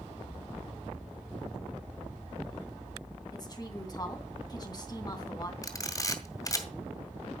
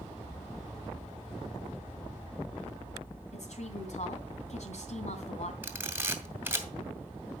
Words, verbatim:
Its tree grew tall, catching steam off the water.